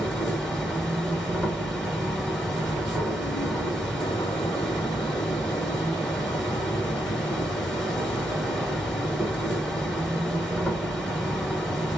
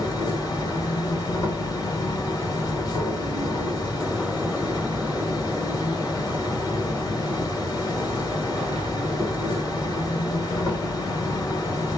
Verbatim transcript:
(no speech)